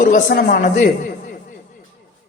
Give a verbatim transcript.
ஒரு வசனமானது